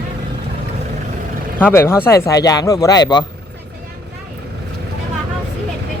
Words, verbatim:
เฮาแบบเฮาใส่สายยางด้วยบ่ได้บ่ใส่สายยางได้แต่ว่าเฮาสิเฮ็ดเป็น